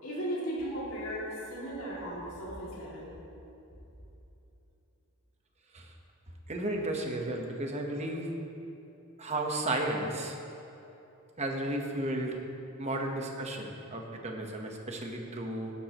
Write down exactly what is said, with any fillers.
even if they do appear similar on the surface level. And very interesting as well because I believe how science has really fueled modern discussion of determinism, especially through